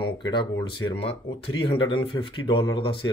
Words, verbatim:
ਕਿਹੜਾ 골ਡ ਸਿਰਮਾ ਉਹ तीन सौ पचास डॉलर ਦਾ